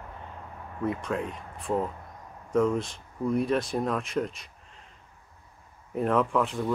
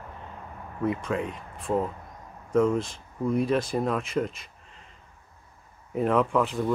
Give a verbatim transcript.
We pray for those who lead us in our church, in our part of the world.